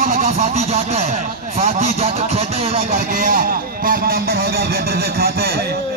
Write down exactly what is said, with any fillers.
लगा फाती जट फाती जट खेडे हुआ करके आ पर नंबर हो गया रेडर के खाते।